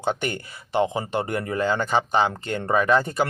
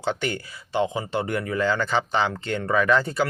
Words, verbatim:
ปกติต่อคนต่อเดือนอยู่แล้วนะครับตามเกณฑ์รายได้ที่กำ